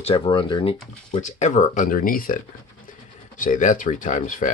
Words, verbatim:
Whichever underneath, whichever underneath it. Say that three times fast.